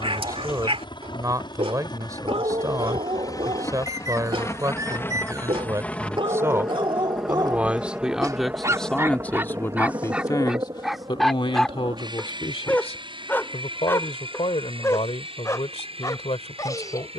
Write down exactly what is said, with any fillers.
you should not the likeness of the stone, except by a reflection of the intellect in itself. Otherwise, the objects of sciences would not be things, but only intelligible species. Of the qualities required in the body, of which the intellectual principle